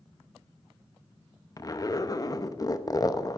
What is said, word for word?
(no speech)